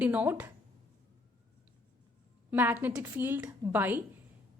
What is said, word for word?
denote magnetic field by